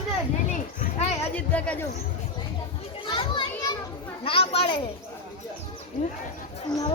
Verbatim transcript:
લીલી કાઈ અજીત કાકા જો ના પાડે